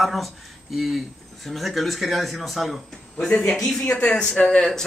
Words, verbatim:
Y se me hace que Luis quería decirnos algo. Pues desde aquí, fíjate... Eh,